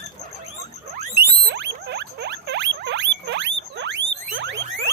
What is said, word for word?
(no speech)